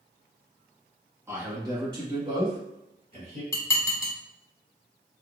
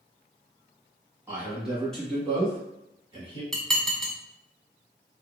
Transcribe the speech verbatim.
I have endeavored to do both, and here